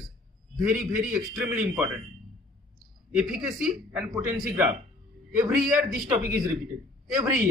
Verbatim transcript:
very very extremely important. Efficacy and potency graph. Every year this topic is repeated. Every year.